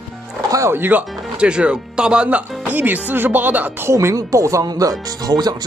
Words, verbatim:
还有一个，这是大班的一比四十八的透明爆仓的头像。